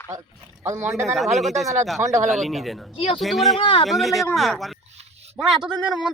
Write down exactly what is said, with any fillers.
আর মনটা না ভালো করতে না ঝন্ডা ভালো করতে কি অসুবিধা বলে না তোদের লাগে না বড় এতদিন ধরে